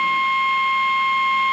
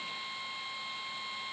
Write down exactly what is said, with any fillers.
(no speech)